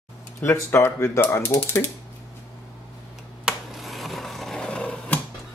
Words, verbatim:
Let's start with the unboxing.